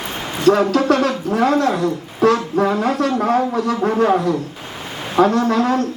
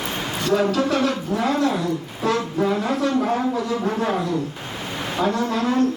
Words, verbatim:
ज्यांच्याकडे ज्ञान आहे ते ज्ञानाचं नाव म्हणजे गुरु आहे. आणि म्हणून